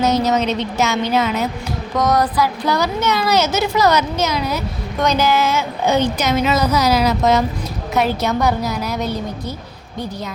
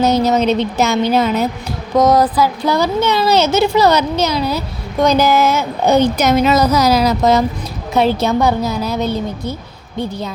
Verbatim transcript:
കഴിഞ്ഞാൽ ഭയങ്കര വിറ്റാമിനാണ്. ഇപ്പോൾ സൺഫ്ലവറിൻ്റെ ആണ്, ഏതൊരു ഫ്ലവറിൻ്റെ ആണ് ഇപ്പോൾ അതിൻ്റെ വിറ്റാമിനുള്ള സാധനമാണ്. അപ്പോൾ കഴിക്കാൻ പറഞ്ഞു ഞാൻ വല്യമ്മയ്ക്ക് ബിരിയാണി.